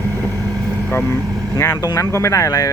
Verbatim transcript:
ก็งานตรงนั้นก็ไม่ได้อะไร